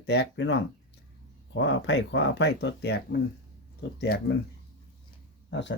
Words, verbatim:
แตกพี่น้องขออภัยขออภัยตัวแตกมันตัวแตกมัน